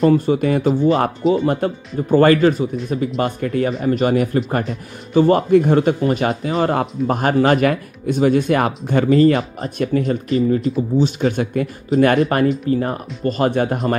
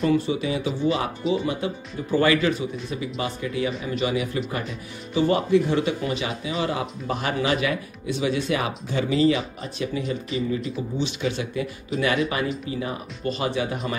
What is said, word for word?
Platforms होते हैं तो वो आपको मतलब जो प्रोवाइडर्स होते हैं जैसे बिग बास्केट है या अमेजॉन या फ्लिपकार्ट है तो वो आपके घरों तक पहुंचाते हैं और आप बाहर ना जाएं। इस वजह से आप घर में ही आप अच्छी अपने हेल्थ की इम्यूनिटी को बूस्ट कर सकते हैं। तो नारियल पानी पीना बहुत ज़्यादा हमारे